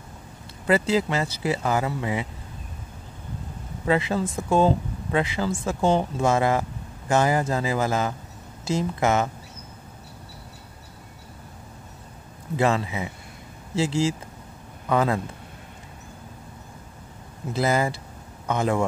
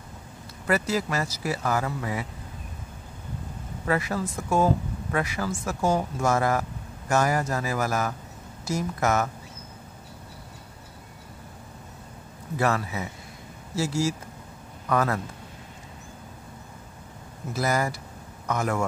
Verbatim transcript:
प्रत्येक मैच के आरंभ में प्रशंसकों प्रशंसकों द्वारा गाया जाने वाला टीम का गान है। ये गीत आनंद, ग्लैड ऑल ओवर।